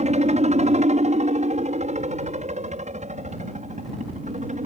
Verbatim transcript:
(no speech)